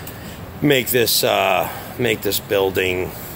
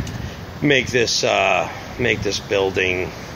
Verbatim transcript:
make this uh, make this building